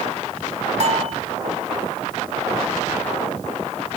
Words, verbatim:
(no speech)